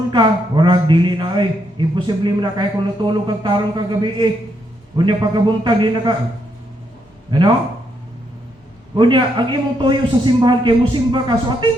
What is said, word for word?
ka, wala dili na ay. Imposible mo na kaya kung natulog kag tarong kag gabi eh. Unya pagkabuntag, di na ka. Ano? Unya, ang imong toyo sa simbahan kay mo simba ka. So atin